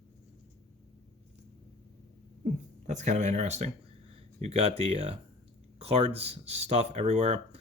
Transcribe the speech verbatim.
That's kind of interesting. You've got the uh, cards stuff everywhere.